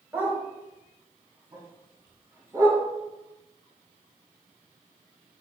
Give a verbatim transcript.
(no speech)